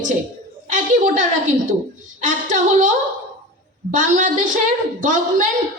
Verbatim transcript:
একই ভোটাররা, কিন্তু একটা হলো বাংলাদেশের গভর্নমেন্ট